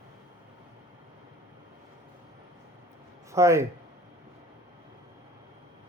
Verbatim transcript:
five